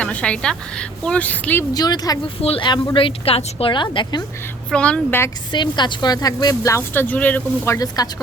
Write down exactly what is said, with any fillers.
কেন শাড়িটা পুরো স্লিভ জুড়ে থাকবে ফুল এমব্রয়ডারিড কাজ করা, দেখেন ফ্রন্ট ব্যাক সেম কাজ করা থাকবে, ব্লাউজটা জুড়ে এরকম গর্জাস কাজ